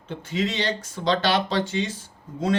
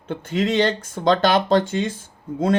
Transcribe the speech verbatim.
तो three x बटा पच्चीस गुणे